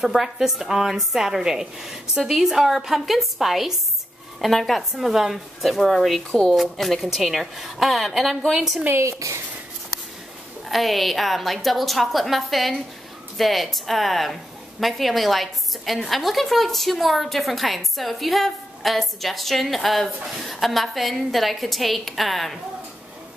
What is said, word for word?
for breakfast on Saturday. So these are pumpkin spice, and I've got some of them that were already cool in the container. Um, and I'm going to make a um, like double chocolate muffin that um, my family likes, and I'm looking for like two more different kinds. So if you have a suggestion of a muffin that I could take um,